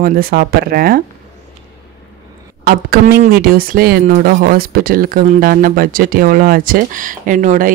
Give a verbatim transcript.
வந்து சாப்பிட்றேன். அப்கமிங் வீடியோஸில் என்னோடய ஹாஸ்பிட்டலுக்கு உண்டான பட்ஜெட் எவ்வளோ ஆச்சு, என்னோட